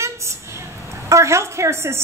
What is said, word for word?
our healthcare system